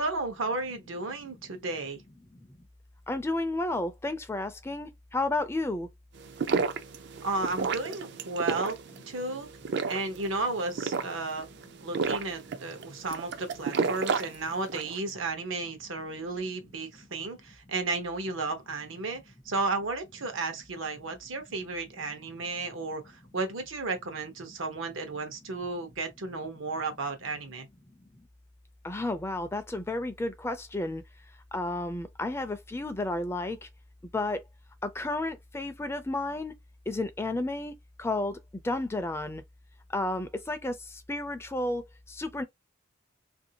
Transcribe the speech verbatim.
Hello, how are you doing today? I'm doing well, thanks for asking. How about you? Uh, I'm doing well too. And you know, I was uh, looking at uh, some of the platforms, and nowadays anime it's a really big thing. And I know you love anime, so I wanted to ask you, like, what's your favorite anime, or what would you recommend to someone that wants to get to know more about anime? Oh, wow, that's a very good question. Um, I have a few that I like, but a current favorite of mine is an anime called Dandadan. Um, it's like a spiritual, super